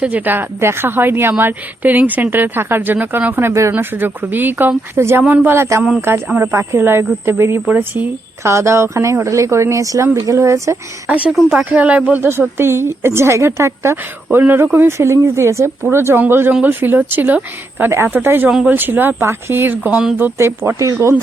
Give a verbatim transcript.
যেটা দেখা হয়নি আমার ট্রেনিং সেন্টারে থাকার জন্য, কারণ ওখানে বেরোনোর সুযোগ খুবই কম। তো যেমন বলা তেমন কাজ, আমরা পাখিরালয়ে ঘুরতে বেরিয়ে পড়েছি। খাওয়া দাওয়া ওখানে হোটেলেই করে নিয়েছিলাম, বিকেল হয়েছে। আর সেরকম পাখিরালয় বলতে সত্যিই জায়গাটা একটা অন্যরকমই ফিলিংস দিয়েছে, পুরো জঙ্গল জঙ্গল ফিল হচ্ছিল, কারণ এতটাই জঙ্গল ছিল। আর পাখির গন্ধতে, পটির গন্ধ